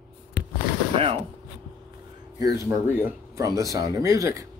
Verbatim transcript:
Now, here's Maria from The Sound of Music.